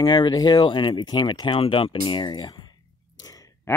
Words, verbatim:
over the hill, and it became a town dump in the area.